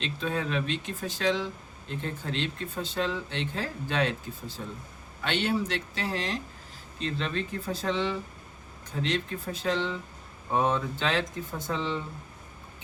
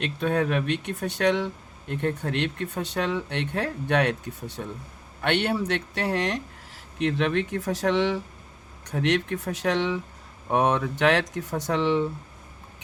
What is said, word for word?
एक तो है रबी की फसल, एक है खरीफ की फसल, एक है जायद की फसल। आइए हम देखते हैं कि रबी की फसल, खरीफ की फसल और जायद की फसल